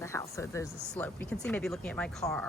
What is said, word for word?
the house, so there's a slope. You can see maybe looking at my car.